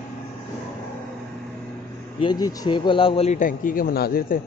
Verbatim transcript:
ये जी छः लाख वाली टैंकी के मनाजिर थे।